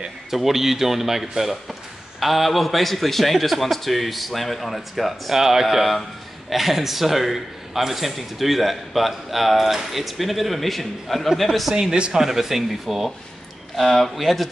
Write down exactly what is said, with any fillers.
Yeah. So what are you doing to make it better? Uh, well, basically Shane just wants to slam it on its guts. Oh, okay. Um, and so I'm attempting to do that, but uh, it's been a bit of a mission. I've never seen this kind of a thing before. Uh, we had to